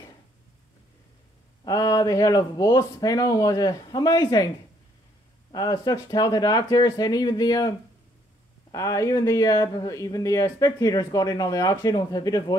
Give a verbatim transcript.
Uh, the head of Wolf's panel was uh, amazing. Uh, such talented actors, and even the uh, uh, even the uh, even the uh, spectators got in on the action with a bit of voice.